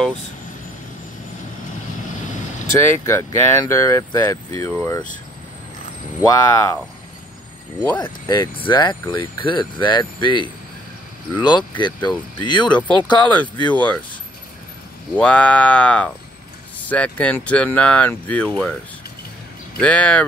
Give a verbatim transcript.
Take a gander at that, viewers. Wow. What exactly could that be? Look at those beautiful colors, viewers. Wow. Second to none, viewers. Very